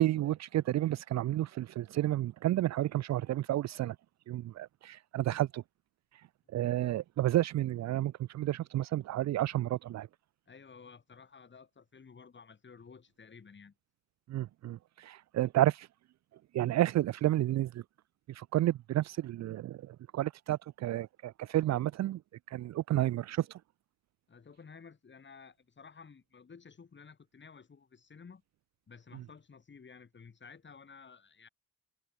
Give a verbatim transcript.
ري واتش كده تقريبا، بس كانوا عاملينه في في السينما من كان ده من حوالي كام شهر تقريبا، في اول السنه يوم انا دخلته. آه ما بزهقش منه يعني، انا ممكن الفيلم ده شفته مثلا بتاع حوالي عشر مرات ولا حاجه. ايوه هو بصراحه ده اكتر فيلم برضه عملت له رواتش تقريبا يعني. امم امم. آه، انت عارف يعني اخر الافلام اللي نزلت بيفكرني بنفس ال- الكواليتي بتاعته ك... ك... كفيلم عامه، كان اوبنهايمر شفته. آه، اوبنهايمر انا بصراحه م- ما رضيتش اشوفه لان انا كنت ناوي اشوفه في السينما، بس ما مم. حصلش نصيب يعني، فمن ساعتها وانا يعني